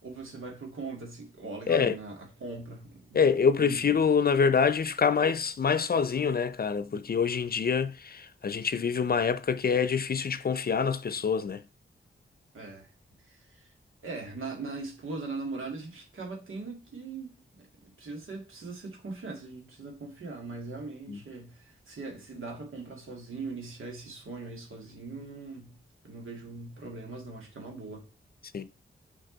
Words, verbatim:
Ou você vai por conta, assim, olha que É, na a compra. é, eu prefiro, na verdade, ficar mais, mais sozinho, né, cara? Porque hoje em dia a gente vive uma época que é difícil de confiar nas pessoas, né? É, é na, na esposa, na namorada, a gente acaba tendo que. Precisa ser, precisa ser de confiança, a gente precisa confiar, mas realmente, se, é- se dá pra comprar sozinho, iniciar esse sonho aí sozinho, não, eu não vejo problemas não, acho que é uma boa. Sim.